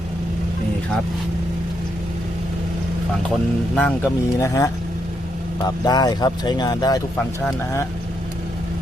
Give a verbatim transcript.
นี่ครับฝั่งคนนั่งก็มีนะฮะปรับได้ครับใช้งานได้ทุกฟังก์ชันนะฮะ